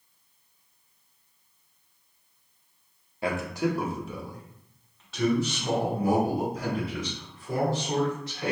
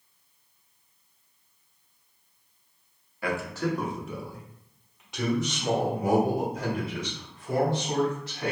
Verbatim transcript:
At the tip of the belly, two small mobile appendages form a sort of tail.